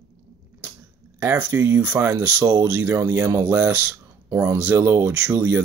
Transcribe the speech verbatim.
after you find the souls either on the M L S or on Zillow or Trulia,